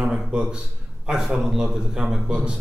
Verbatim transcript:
Comic books. I fell in love with the comic books.